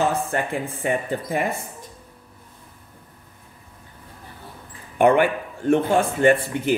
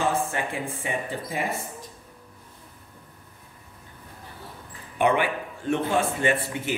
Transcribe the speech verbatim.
Second set of tests. All right, Lucas, let's begin.